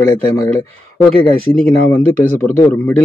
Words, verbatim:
தாய்மார்களே. Okay guys, இன்னைக்கு நான் வந்து பேச போகிறது ஒரு மிடில்